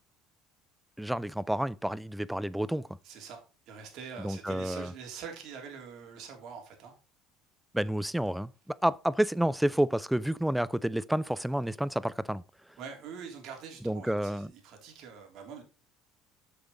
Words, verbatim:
Genre les grands-parents, ils parlaient ils devaient parler le breton, quoi. C'est ça. Ils restaient, heu, Donc c'était les seuls heu les seuls qui avaient le le savoir, en fait, hein. Bah, nous aussi, en vrai, hein. Bah, ap après c'est non, c'est faux parce que vu que nous, on est à côté de l'Espagne, forcément, en Espagne, ça parle catalan. Ouais, eux, ils ont gardé justement, Donc en fait, heu ils ils pratiquent, heu, bah, moi